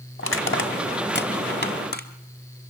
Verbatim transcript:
(no speech)